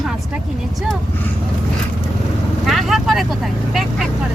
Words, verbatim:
মাছটা কিনেছো? হ্যাঁ হ্যাঁ করে কোথায়? প্যাক প্যাক করে।